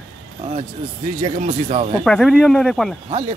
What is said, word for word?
Shri Jacob मसीह साहब है। वो पैसे भी लिए उन्होंने? हाँ,